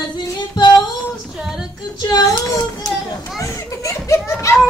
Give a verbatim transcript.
In your pose, try to control them.